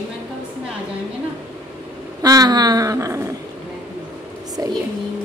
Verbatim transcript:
मैंने कहा उसमें आ जाएंगे ना। हाँ हाँ हाँ हाँ सही है।